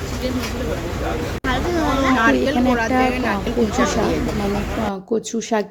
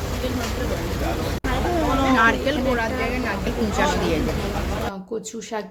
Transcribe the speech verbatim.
নারকেল কোড়াতে নারকেল কুচি দিয়ে কচু শাক